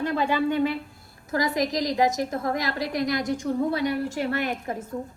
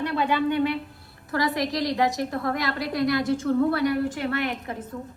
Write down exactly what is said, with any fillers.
અને બદામને મેં થોડા શેકી લીધા છે. તો હવે આપણે તેને આજે ચૂરમું બનાવ્યું છે એમાં એડ કરીશું.